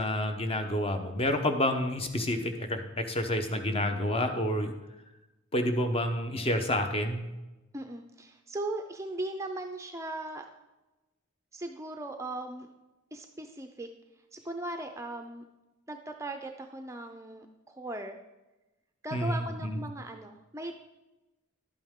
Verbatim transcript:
Ah, ginagawa mo? Meron ka bang specific ecer exercise na ginagawa or puwede mo bang i-share sa'kin? Mm. So, hindi naman siya siguro, um, specific. So, kunwari, um, nagta-target ako ng core, gagawa ako Mhm, ng hmm. mga ano, may